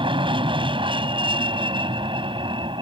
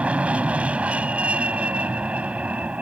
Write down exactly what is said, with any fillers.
(no speech)